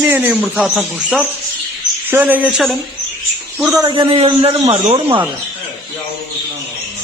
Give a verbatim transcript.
Yeni yumurta atan kuşlar. Şöyle geçelim. Burada da gene yönlerim var, doğru mu abi? Evet, yavru